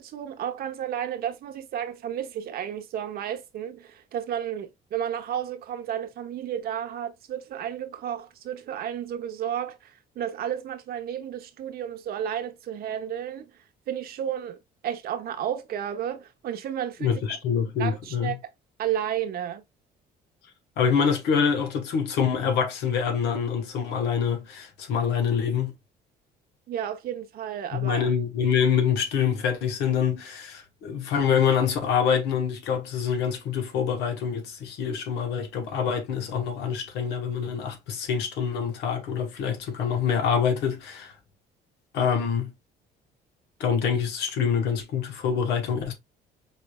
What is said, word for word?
Bezogen auch ganz alleine, das muss ich sagen, vermisse ich eigentlich so am meisten, dass man, wenn man nach Hause kommt, seine Familie da hat, es wird für einen gekocht, es wird für einen so gesorgt und das alles manchmal neben des Studiums so alleine zu handeln, finde ich schon echt auch eine Aufgabe und ich finde, man fühlt Ja, sich das stimmt auf jeden Fall. ganz Ja. schnell alleine. Aber ich meine, das gehört halt auch dazu, zum Erwachsenwerden dann und zum alleine, zum alleine Leben. Ja, auf jeden Fall, Ich aber meine, wenn wir mit dem Studium fertig sind, dann äh, fangen wir irgendwann an zu arbeiten und ich glaube, das ist eine ganz gute Vorbereitung jetzt hier schon mal, weil ich glaube, Arbeiten ist auch noch anstrengender, wenn man dann acht bis zehn Stunden am Tag oder vielleicht sogar noch mehr arbeitet. Ähm, Darum denke ich, ist das Studium eine ganz gute Vorbereitung erst